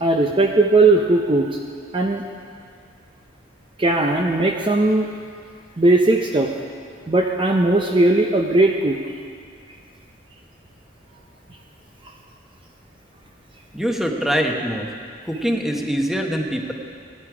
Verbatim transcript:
A respectable who cooks and can make some basic stuff, but I'm most really a great cook. You should try it more. Cooking is easier than people.